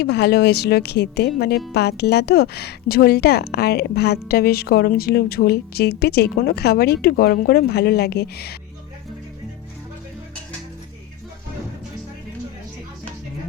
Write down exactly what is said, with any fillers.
ভালো হয়েছিল খেতে, মানে পাতলা তো ঝোলটা, আর ভাতটা বেশ গরম ছিল। ঝোল দেখবে যে কোনো খাবারই একটু গরম গরম ভালো লাগে।